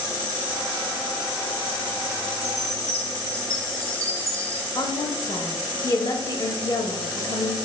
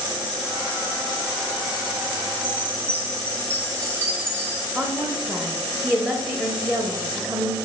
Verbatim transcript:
On one side, he had left the earth yellow, becoming